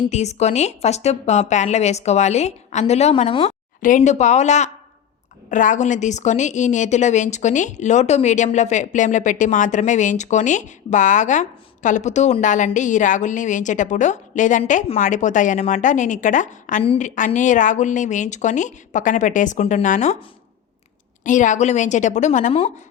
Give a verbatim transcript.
తీసుకొని ఫస్ట్ ప్యాన్లో వేసుకోవాలి. అందులో మనము రెండు పావుల రాగుల్ని తీసుకొని ఈ నేతిలో వేయించుకొని లో టు మీడియంలో ఫ్లేమ్లో పెట్టి మాత్రమే వేయించుకొని బాగా కలుపుతూ ఉండాలండి ఈ రాగుల్ని వేయించేటప్పుడు, లేదంటే మాడిపోతాయి అన్నమాట. నేను ఇక్కడ అన్ని అన్ని రాగుల్ని వేయించుకొని పక్కన పెట్టేసుకుంటున్నాను. ఈ రాగులు వేయించేటప్పుడు మనము